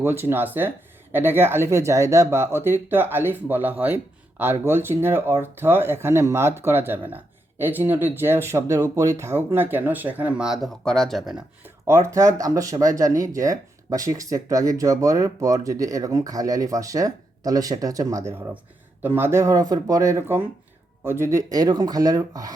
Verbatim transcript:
গোল চিহ্ন আছে এটাকে আলিফে জায়দা বা অতিরিক্ত আলিফ বলা হয়। আর গোল চিহ্নের অর্থ এখানে মাদ করা যাবে না। এই চিহ্নটি যে শব্দের উপরই থাকুক না কেন সেখানে মাদ করা যাবে না। অর্থাৎ আমরা সবাই জানি যে বা শিখছি একটু আগে জবরের পর যদি এরকম খালি আলিফ আসে তাহলে সেটা হচ্ছে মাদের হরফ। তো মাদের হরফের পরে এরকম ও যদি এরকম খালি আলিফ